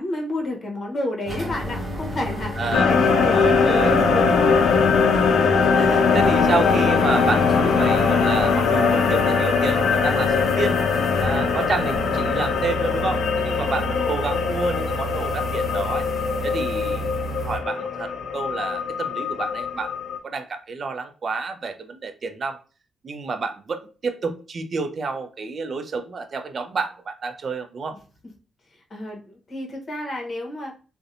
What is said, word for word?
mới mua được cái món đồ đấy đấy bạn ạ, không phải là à. Thế thì sau khi mà bạn chỉ phải gọi là mặc dù kiếm được nhiều tiền, bạn đang là sinh viên, à, có chăng thì cũng chỉ đi làm thêm thôi đúng không? Thế nhưng mà bạn vẫn cố gắng mua những cái món đồ đắt tiền đó ấy. Thế thì hỏi bạn một thật câu là cái tâm lý của bạn ấy, bạn có đang cảm thấy lo lắng quá về cái vấn đề tiền nong, nhưng mà bạn vẫn tiếp tục chi tiêu theo cái lối sống, theo cái nhóm bạn của bạn đang chơi không, đúng không? Ờ, thì thực ra là nếu mà